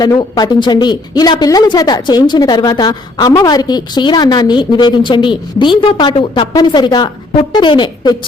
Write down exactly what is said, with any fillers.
ను పఠించండి. ఇలా పిల్లల చేత చేయించిన తర్వాత అమ్మవారికి క్షీరాన్నాన్ని నివేదించండి. దీంతో పాటు తప్పనిసరిగా పుట్టదేనె తెచ్చి